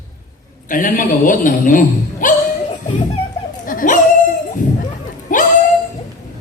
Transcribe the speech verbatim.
ಕಳ್ಳನ ಮಗ ಹೋದ್ನ ಅವನು.